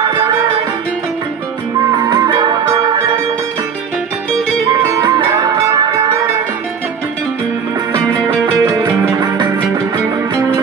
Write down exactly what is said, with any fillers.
(no speech)